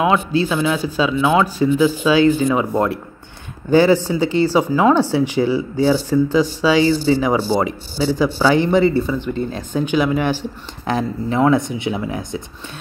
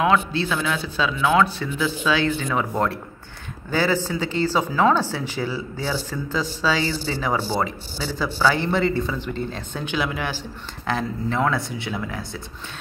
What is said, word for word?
not, these amino acids are not synthesized in our body. Whereas in the case of non-essential, they are synthesized in our body. That is a primary difference between essential amino acid and non-essential amino acids.